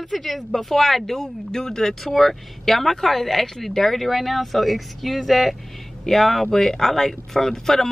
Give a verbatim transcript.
To just before I do do the tour, y'all, my car is actually dirty right now, so excuse that, y'all. But I like for for the